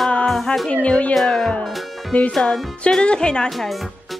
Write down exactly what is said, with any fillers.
啊 ，Happy New Year， 女神，所以这是可以拿起来的。